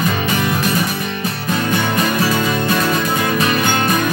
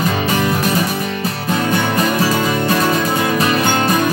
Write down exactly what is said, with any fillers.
(no speech)